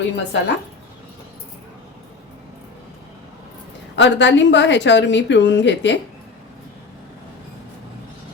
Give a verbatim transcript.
मसाला, अर्धा लिंब ह्याच्यावर मी पिळून घेते.